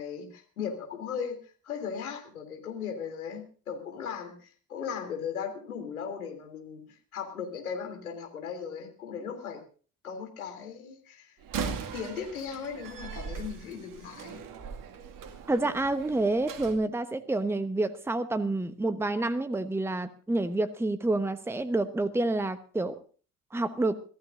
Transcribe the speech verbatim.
cái điểm nó cũng hơi hơi giới hạn của cái công việc này rồi ấy, kiểu cũng làm cũng làm kiểu thời gian cũng đủ lâu để mà mình học được những cái mà mình cần học ở đây rồi ấy, cũng đến lúc phải có một cái tiến tiếp theo ấy, nếu không là cảm thấy mình phải dừng lại. Thật ra ai cũng thế, thường người ta sẽ kiểu nhảy việc sau tầm một vài năm ấy, bởi vì là nhảy việc thì thường là sẽ được đầu tiên là kiểu học được